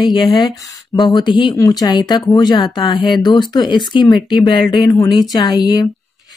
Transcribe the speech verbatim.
यह बहुत ही ऊंचाई तक हो जाता है। दोस्तों इसकी मिट्टी वेल ड्रेन होनी चाहिए।